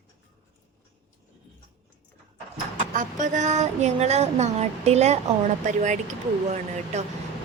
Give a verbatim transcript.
അപ്പോൾ അതാ ഞങ്ങൾ നാട്ടിലെ ഓണപ്പരിപാടിക്ക് പോവുകയാണ് കേട്ടോ.